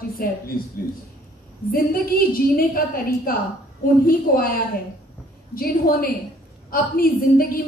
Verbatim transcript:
He said, please, please. जिंदगी जीने का तरीका उन्हीं को आया है जिन्होंने अपनी जिंदगी